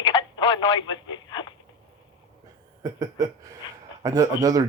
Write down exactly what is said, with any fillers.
He got so annoyed with me. Another